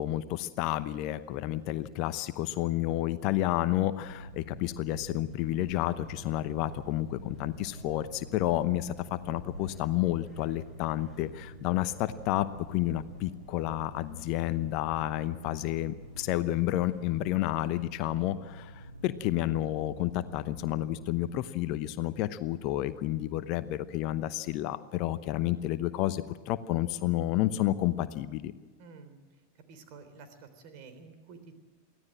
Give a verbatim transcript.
molto stabile, ecco, veramente il classico sogno italiano e capisco di essere un privilegiato, ci sono arrivato comunque con tanti sforzi, però mi è stata fatta una proposta molto allettante da una startup, quindi una piccola azienda in fase pseudo-embrionale, diciamo, perché mi hanno contattato, insomma, hanno visto il mio profilo, gli sono piaciuto e quindi vorrebbero che io andassi là, però chiaramente le due cose purtroppo non sono, non sono compatibili. Mh, capisco la situazione in cui ti